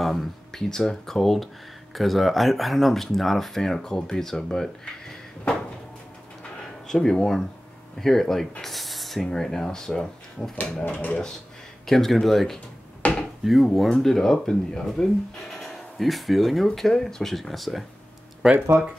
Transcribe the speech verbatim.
um, pizza cold, because uh, I, I don't know, I'm just not a fan of cold pizza, but it should be warm. I hear it like sing right now, so we'll find out, I guess. Kim's gonna be like, you warmed it up in the oven? Are you feeling okay? That's what she's gonna say. Right, Puck?